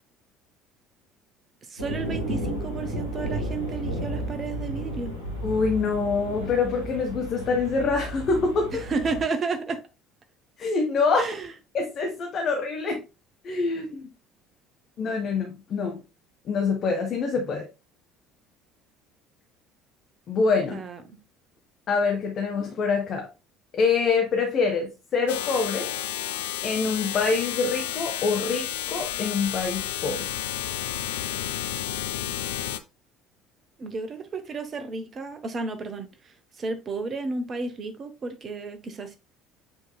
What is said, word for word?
Solo el veinticinco por ciento de la gente eligió las paredes de vidrio. Uy, no, pero porque les gusta estar encerrado. No, ¿qué es eso tan horrible? No, no, no, no, no se puede, así no se puede. Bueno, Ah, a ver qué tenemos por acá. Eh, ¿prefieres ser pobre en un país rico o rico en un país pobre? yo creo que prefiero ser rica, o sea, no, perdón, ser pobre en un país rico porque quizás